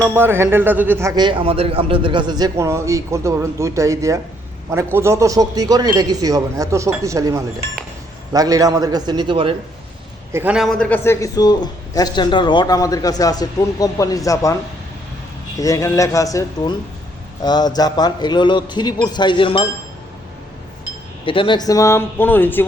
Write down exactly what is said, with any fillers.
Number হ্যান্ডেলটা যদি থাকে আমাদের আপনাদের কাছে যে কোনো ই করতে পারবেন, দুইটাই দেওয়া, মানে যত শক্তি করেন এটা কিছুই হবে না, এত শক্তিশালী মাল এটা। লাগলে এটা আমাদের কাছে নিতে পারেন। এখানে আমাদের কাছে কিছু স্ট্যান্ডার্ড রড আমাদের কাছে আছে, টুন কোম্পানির জাপান, এই যে এখানে লেখা আছে টুন জাপান। এগুলো হলো থ্রি ফোর সাইজের মাল, এটা ম্যাক্সিমাম পনেরো ইঞ্চি